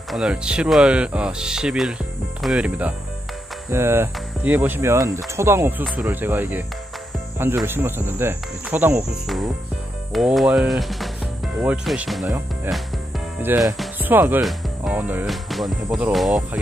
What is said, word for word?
오늘 칠월 십일 토요일입니다. 네, 뒤에 보시면 이제 초당 옥수수를 제가 이게 한 주를 심었었는데, 초당 옥수수 오월 오월 초에 심었나요? 네. 이제 수확을 오늘 한번 해보도록 하겠습니다.